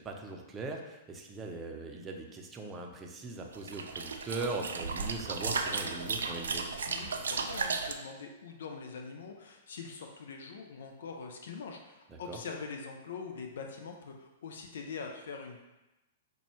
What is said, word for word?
pas toujours clair. Est-ce qu'il y a, euh, il y a des questions imprécises à poser aux producteurs pour mieux savoir comment les animaux sont élevés? On peut demander où dorment les animaux, s'ils sortent tous les jours ou encore euh, ce qu'ils mangent. D'accord. Observer les enclos ou les bâtiments peut aussi t'aider à faire une